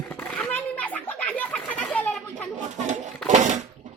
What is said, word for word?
Tama ni Masa ko, dahil yung katsana sila na kung dyan mo.